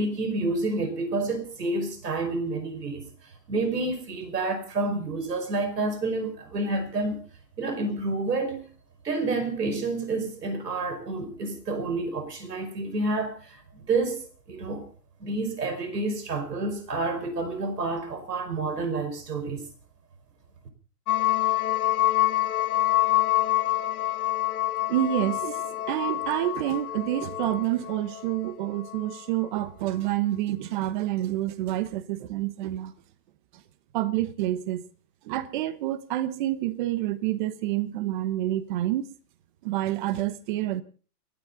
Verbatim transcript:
we keep using it because it saves time in many ways. Maybe feedback from users like us will will help them, you know, improve it. Till then, patience is in our own is the only option I feel we have. This, you know, these everyday struggles are becoming a part of our modern life stories. Yes, and I think these problems also also show up when we travel and use voice assistants in uh, public places. At airports, I have seen people repeat the same command many times while others stare at them.